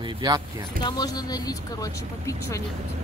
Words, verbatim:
Ребятки. Сюда можно налить, короче, попить что-нибудь.